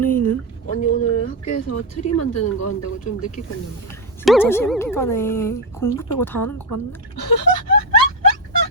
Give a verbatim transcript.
언니는? 언니 오늘 학교에서 트리 만드는 거 한다고 좀 늦게 갔나 봐. 진짜 시험 기간에 공부 빼고 다 하는 거 맞나?